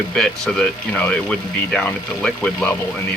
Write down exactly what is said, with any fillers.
a bit so that, you know, it wouldn't be down at the liquid level in these